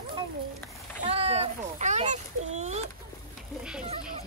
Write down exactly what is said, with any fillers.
Careful. I want to see.